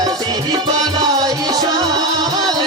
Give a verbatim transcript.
तेरी बनाई शान